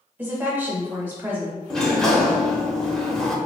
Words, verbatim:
His affection for his president